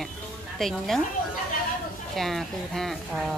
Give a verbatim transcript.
tình nứng trà cứ tha